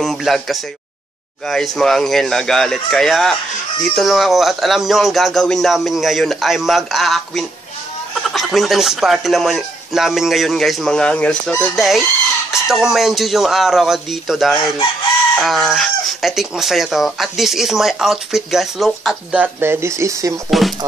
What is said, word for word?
yung vlog kasi guys, mga anghel, nagalit. Kaya dito lang ako at alam nyo ang gagawin namin ngayon ay mag-acquaintance party naman namin ngayon guys, mga anghel. So today, gusto ko mention yung araw ko dito dahil uh, I think masaya to. At this is my outfit guys. Look at that, man. This is simple.